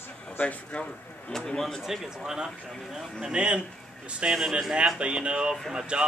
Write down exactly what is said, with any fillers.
Well, thanks for coming. Well, we won the tickets. Why not come, you know? Mm-hmm. And then standing in Napa, you know, from a job.